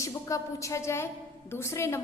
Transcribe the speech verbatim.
book का पूछा जाए, दूसरे नंबर